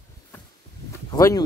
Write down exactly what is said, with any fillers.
Вонючий.